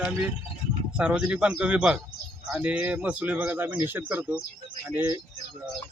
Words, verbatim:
आम्ही सार्वजनिक बांधकाम विभाग आणि महसूल विभागाचा आम्ही निषेध करतो आणि